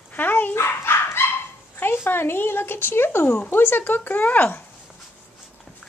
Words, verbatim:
Hi. Hi, Funny. Look at you. Who's a good girl?